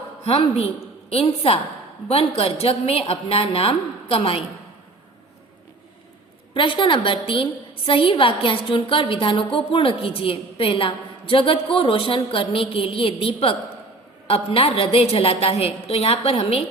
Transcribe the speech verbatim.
हम भी इंसान बनकर जग में अपना नाम कमाएं। प्रश्न नंबर तीन, सही वाक्यांश चुनकर विधानों को पूर्ण कीजिए। पहला, जगत को रोशन करने के लिए दीपक अपना हृदय जलाता है। तो यहाँ पर हमें